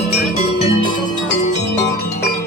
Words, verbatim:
(no speech)